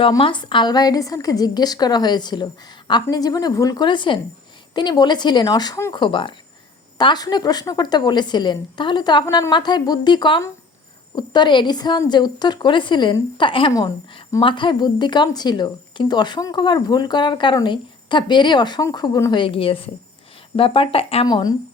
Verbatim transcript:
Thomas Alva এডিসনকে জিজ্ঞেস করা হয়েছিল, আপনি জীবনে ভুল করেছেন? তিনি বলেছিলেন, অসংখ্যবার। তা শুনে প্রশ্ন করতে বলেছিলেন, তাহলে তো আপনার মাথায় বুদ্ধি কম। উত্তরে এডিসন যে উত্তর করেছিলেন তা এমন, মাথায় বুদ্ধি কম ছিল, কিন্তু অসংখ্যবার ভুল করার কারণে তা বেড়ে অসংখ্য গুণ হয়ে গিয়েছে। ব্যাপারটা এমন,